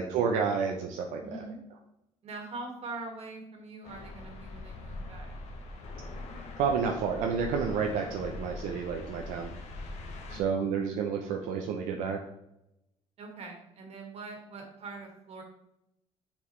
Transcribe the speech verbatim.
tour guides and stuff like that. Mhm. Now how far away from you are they gonna be when they move back? Probably not far. I mean, they're coming right back to, like, my city, like, my town. So, um, they're just gonna look for a place when they get back. Okay, and then what what part of Flor